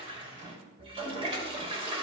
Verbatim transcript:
(no speech)